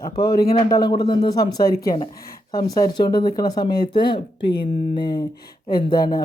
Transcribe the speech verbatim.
അപ്പോൾ അവരിങ്ങനെ രണ്ടാളും കൂടെ നിന്ന് സംസാരിക്കുകയാണ്. സംസാരിച്ചുകൊണ്ട് നിൽക്കുന്ന സമയത്ത് പിന്നെ എന്താണ്